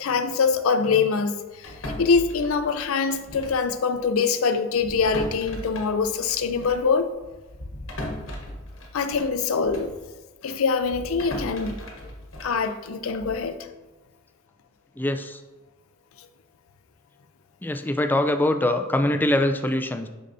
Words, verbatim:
thanks us or blame us. It is in our hands to transform today's polluted reality into tomorrow's sustainable world. I think this all. If you have anything you can add, you can go ahead. Yes, yes. If I talk about uh, community level solutions,